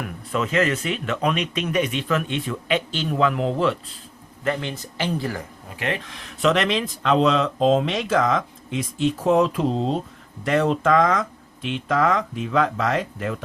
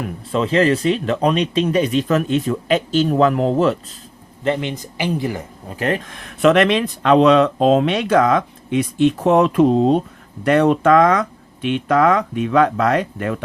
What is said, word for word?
So here you see, the only thing that is different is you add in one more words. That means angular, okay? So that means our omega is equal to delta theta divided by delta